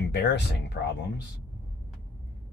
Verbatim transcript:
embarrassing problems.